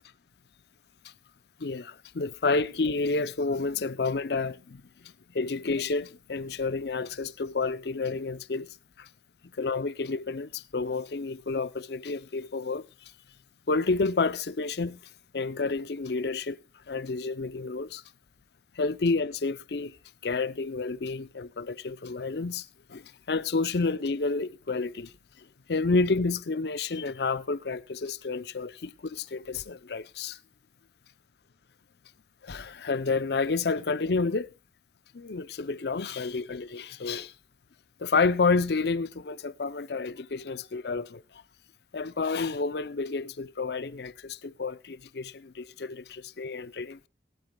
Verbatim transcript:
Yeah, the five key areas for women's empowerment are education, ensuring access to quality learning and skills, economic independence, promoting equal opportunity and pay for work, political participation, encouraging leadership and decision making roles, healthy and safety, guaranteeing well being and protection from violence, and social and legal equality, eliminating discrimination and harmful practices to ensure equal status and rights. And then I guess I'll continue with it. It's a bit long, so I'll be continuing. So, the five points dealing with women's empowerment are education and skill development. Empowering women begins with providing access to quality education, digital literacy, and training